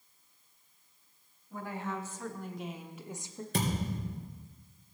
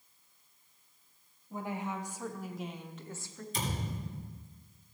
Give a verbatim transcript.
What I have certainly gained is